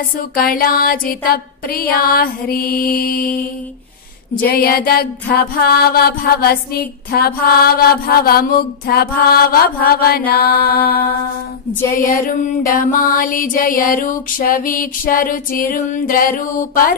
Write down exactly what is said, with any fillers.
सुकलाजितप्रिया ह्री जय दग्धभाव भव स्निग्धभाव भव मुग्धभाव भवना जय रुण्डमालि जय रूक्ष वीक्ष रुचिरुन्द्र रूप